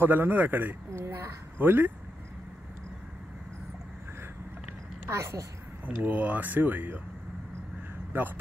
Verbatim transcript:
خداله نه راکړې؟ نه. ولې؟ اسې. واسې وایو. دا